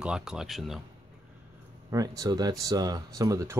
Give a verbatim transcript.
Glock collection though. All right, so that's uh, some of the toys.